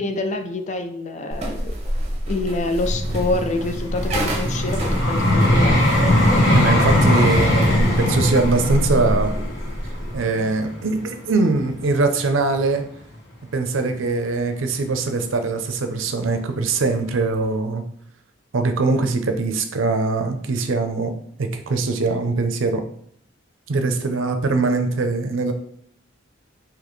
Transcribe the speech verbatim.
della vita il, il, lo score, il risultato che può uscire. Infatti penso sia abbastanza eh, irrazionale pensare che, che si possa restare la stessa persona, ecco, per sempre, o, o che comunque si capisca chi siamo e che questo sia un pensiero che resterà permanente nella